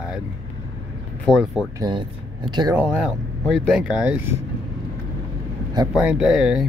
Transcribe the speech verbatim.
For the fourteenth and check it all out. What do you think, guys? Have a fine day.